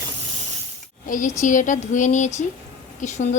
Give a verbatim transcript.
এই যে চিড়েটা ধুয়ে নিয়েছি, কি সুন্দর